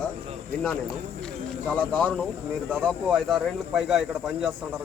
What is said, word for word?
విన్నా నేను చాలా దారుణం. మీరు దాదాపు ఐదారేళ్ళకి పైగా ఇక్కడ పనిచేస్తున్నారు.